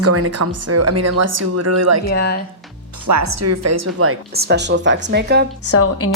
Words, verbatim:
going to come through. I mean, unless you literally like yeah. plaster your face with like special effects makeup. So in